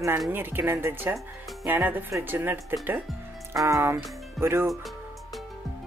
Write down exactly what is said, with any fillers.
നനഞ്ഞിരിക്കണതെന്ന് വെച്ചാൽ ഞാനത് ഫ്രിഡ്ജിൽ നിന്ന് എടുത്തിട്ട് ഒരു